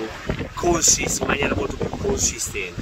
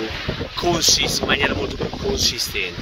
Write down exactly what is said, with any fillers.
consist- in maniera molto più consistente.